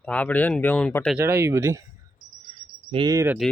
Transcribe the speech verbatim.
તો આપણે છે ને બેહુન પટ્ટે ચડાવી બધી ધીરે ધીરે